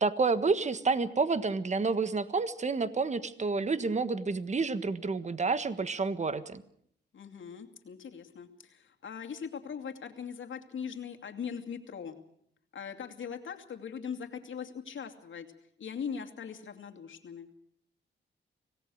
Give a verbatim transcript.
Такой обычай станет поводом для новых знакомств и напомнит, что люди могут быть ближе друг к другу даже в большом городе. Мгм. Интересно. А если попробовать организовать книжный обмен в метро, э, как сделать так, чтобы людям захотелось участвовать, и они не остались равнодушными?